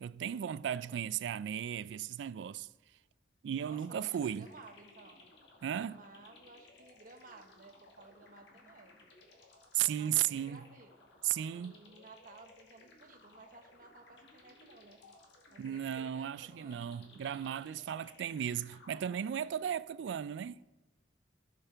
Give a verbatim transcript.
Eu tenho vontade de conhecer a neve, esses negócios. E eu Nossa, nunca mas fui. Gramado, então. Hã? Gramado, acho que Gramado, né? O pessoal de Gramado tem neve. Sim, Gramado no sim. Brasil. Sim. E Natal dizem que é muito bonito, mas acho que Natal quase não tem neve não, né? Mas eu não Não, sei. acho que não. Gramado eles falam que tem mesmo. Mas também não é toda época do ano, né?